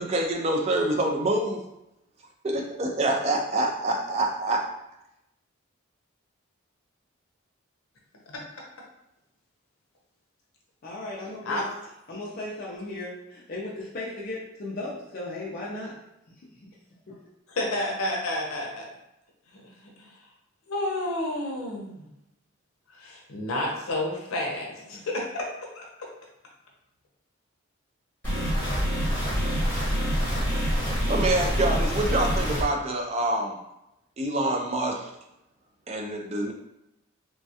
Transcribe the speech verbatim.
You can't get no service on the moon. All right, I'm gonna, I'm gonna say something here. They went to space to get some votes, so hey, why not? Not so fast. Let me ask y'all this. What y'all think about the um, Elon Musk and the, the